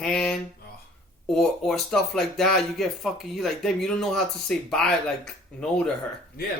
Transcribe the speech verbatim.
hand, oh. or or stuff like that. You get fucking, you like, damn, you don't know how to say bye, like, no to her. Yeah,